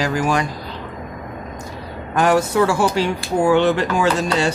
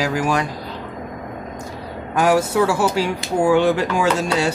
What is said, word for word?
Everyone, I was sort of hoping for a little bit more than this.